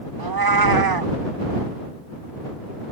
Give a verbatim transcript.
(no speech)